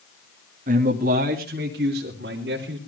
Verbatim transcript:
I am obliged to make use of my nephew's